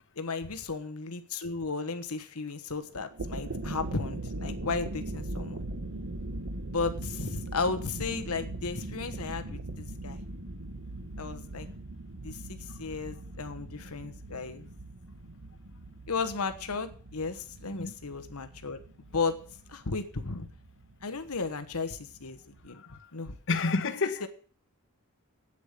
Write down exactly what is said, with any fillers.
there might be some little, or let me say few insults that might happened like while dating someone. But I would say like the experience I had with this guy, I was like the six years um difference guys. It was matured, yes. Let me say it was matured. But ah, wait, oh, I don't think I can try six years again. No, six years.